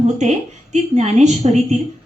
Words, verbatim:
होते ती ज्ञानेश्वरीतील